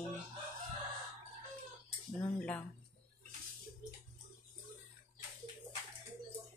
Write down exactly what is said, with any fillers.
Ganun lang.